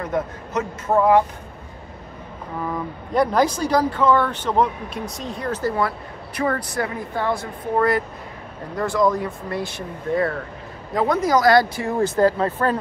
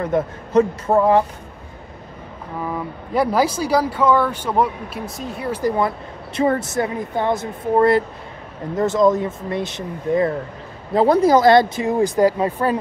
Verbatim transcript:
the hood prop. Um, yeah, nicely done car. So what we can see here is they want two hundred seventy thousand dollars for it, and there's all the information there. Now, one thing I'll add too is that my friend